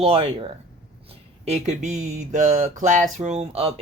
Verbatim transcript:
lawyer. It could be the classroom of